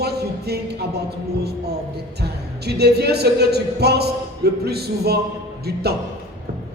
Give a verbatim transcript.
What you think about most of the time. Tu deviens ce que tu penses le plus souvent du temps.